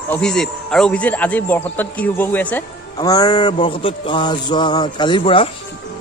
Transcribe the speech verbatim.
অভিজিত আৰু অভিজিত আজি বৰহট্টত কি হ'ব হৈ আছে আমাৰ বৰহট্টত কালিৰ পৰা